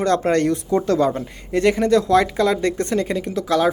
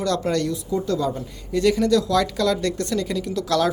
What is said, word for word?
আপনারা ইউজ করতে পারবেন। এই যে এখানে যে হোয়াইট কালার দেখতেছেন, এখানে কিন্তু কালার